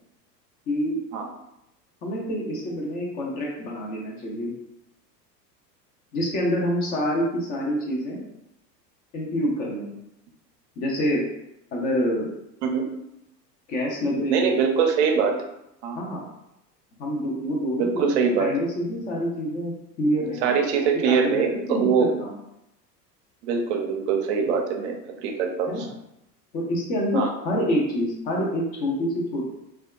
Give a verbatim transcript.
कि हाँ, हमें फिर इससे बढ़िया एक कॉन्ट्रैक्ट बना लेना चाहिए जिसके अंदर हम सारी की सारी चीजें इंक्लूड कर लें। जैसे अगर गैस लग रही नहीं नहीं बिल्कुल सही बात। हाँ हाँ हम वो दो बिल्कुल सही बात है, सारी चीजें क्लियर सारी चीजें क्लियर है तो वो बिल्कुल बिल्कुल सही बात है, मैं एग्री करता हूँ। तो इसके अंदर हर एक चीज, हर एक छोटी सी छोटी